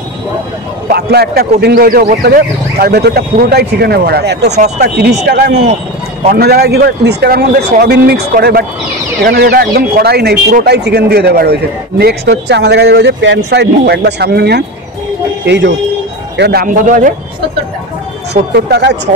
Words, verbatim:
পাতলা একটা কোটিং রয়েছে ওপর থেকে, আর ভেতরটা পুরোটাই চিকেনে ভরা। এত সস্তা তিরিশ টাকায় মোমো। অন্য জায়গায় কী করে তিরিশ টাকার মধ্যে সয়াবিন মিক্স করে, বাট এখানে যেটা একদম কড়াই নেই, পুরোটাই চিকেন দিয়ে দেওয়া রয়েছে। নেক্সট হচ্ছে আমাদের কাছে রয়েছে প্যান ফ্রাইড মোমো। একবার সামনে নিয়ে এই যে, এটার দাম কত আছে? সত্তর টাকা। সত্তর টাকায় ছ